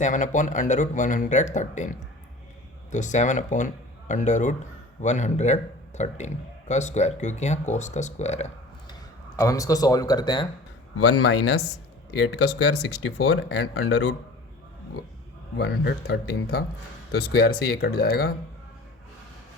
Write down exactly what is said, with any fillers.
Seven upon under root one hundred thirteen, तो seven upon under root one hundred thirteen का square, क्योंकि यहाँ कोस का स्क्वायर है। अब हम इसको सॉल्व करते हैं। वन माइनस एट का square sixty four and under root one hundred thirteen था, तो स्क्वायर से ये कट जाएगा,